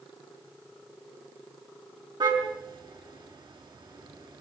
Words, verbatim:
(no speech)